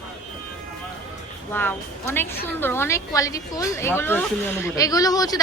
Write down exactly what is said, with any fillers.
Wow, অনেক সুন্দর, অনেক কোয়ালিটি ফুল। এগুলো এগুলো হচ্ছে